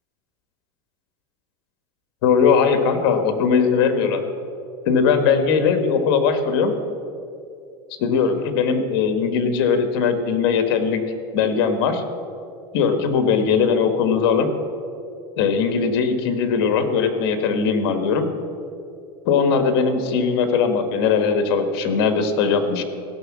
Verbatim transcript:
Yo, yo, hayır kanka, oturma izni vermiyorlar. Şimdi ben belgeyle bir okula başvuruyorum. İşte diyorum ki benim e, İngilizce öğretime bilme yeterlilik belgem var. Diyor ki bu belgeyle beni okulunuza alın. E, İngilizce ikinci dil olarak öğretme yeterliliğim var diyorum. Ve onlar da benim C V'me falan bakıyor. Nerelerde çalışmışım, nerede staj yapmışım.